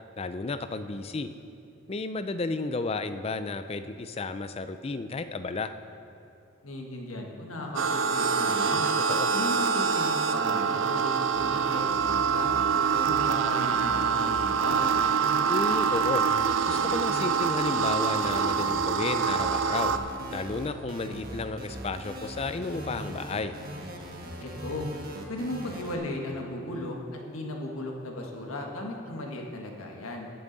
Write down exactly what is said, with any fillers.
lalo na kapag busy. May madadaling gawain ba na pwedeng isama sa routine kahit abala? Naiintindihan ko, nakakatulong yung sinabi mo. Totoo. May mga simpleng paraan para magbigay ng sigla pero may nakakalimutan ng halimbawa. Hmm, oo. Gusto ko ng simpleng halimbawa na madaling gawin araw-araw, lalo na kung maliit lang ang espasyo ko sa inuupahang bahay. Ito, pwede mong maghiwalay ang nabubulok at di nabubulok na basura gamit ang maliit na lagayan.